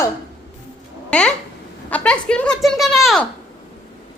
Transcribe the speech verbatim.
হ্যাঁ, আপনি আইসক্রিম খাচ্ছেন কেন?